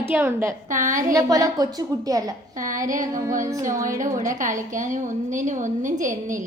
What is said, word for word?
കളിക്കാനുണ്ട്. താരെ പോലെ കൊച്ചു കുട്ടിയല്ല. താര ഷോയുടെ കൂടെ കളിക്കാനും ഒന്നിനും ഒന്നും ചെന്നില്ല.